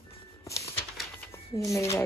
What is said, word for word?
ये मेरी